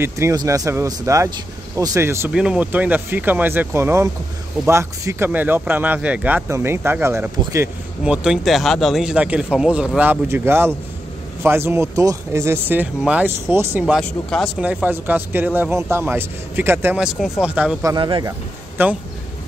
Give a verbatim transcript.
litrinhos nessa velocidade, ou seja, subindo o motor ainda fica mais econômico, o barco fica melhor para navegar também, tá galera? Porque o motor enterrado, além de dar aquele famoso rabo de galo, faz o motor exercer mais força embaixo do casco, né? E faz o casco querer levantar mais, fica até mais confortável para navegar. Então,